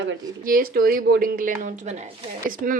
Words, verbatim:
कर दी थी। ये स्टोरी बोर्डिंग के लिए नोट्स बनाए थे। इसमें